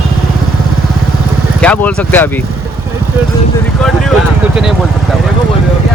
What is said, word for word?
क्या बोल सकते हैं अभी? रिकॉर्ड नहीं, कुछ, कुछ नहीं बोल सकता।